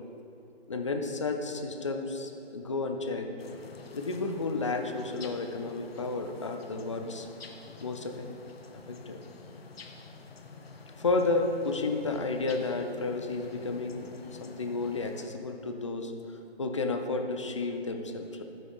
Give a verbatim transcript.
And when such systems go unchecked, the people who lack social or economic power are the ones most affect- affected. Further, pushing the idea that privacy is becoming something only accessible to those who can afford to shield themselves.